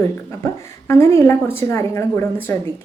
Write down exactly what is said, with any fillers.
ഒരുക്കും. അപ്പോൾ അങ്ങനെയുള്ള കുറച്ച് കാര്യങ്ങളും കൂടെ ഒന്ന് ശ്രദ്ധിക്കുക.